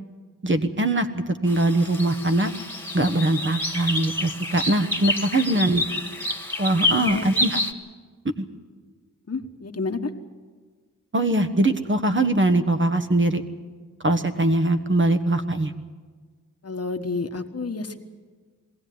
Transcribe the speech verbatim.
Jadi enak gitu tinggal di rumah karena nggak berantakan gitu sih, Kak. Nah, menurut Kakak gimana nih? Wah, heeh, ada nggak? Mhm. Hmm, ya gimana, Kak? Oh iya, jadi kalau Kakak gimana nih kalau Kakak sendiri? Kalau saya tanya kembali ke Kakaknya. Kalau di aku ya sih